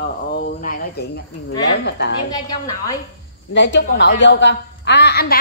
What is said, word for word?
Ồ, nay nói chuyện như người à, lớn hết trời. Em ra trong nội. Để chúc con nội vô con. À, anh Đạt